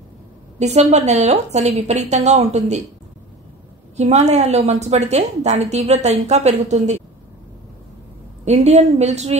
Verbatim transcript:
December నెలలో చలి విపరీతంగా ఉంటుంది. హిమాలయాల్లో మంచు పడితే దాని తీవ్రత ఇంకా పెరుగుతుంది. Indian military